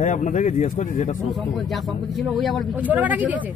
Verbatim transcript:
আপনাদেরকে জিজ্ঞেস করছি যেটা যা সম্পত্তি ছিল ওই আবার